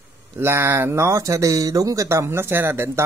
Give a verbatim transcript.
là nó sẽ đi đúng cái tâm, nó sẽ là định tâm.